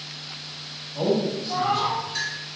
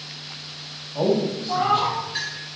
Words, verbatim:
Oh,